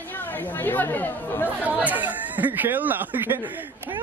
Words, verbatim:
खेलना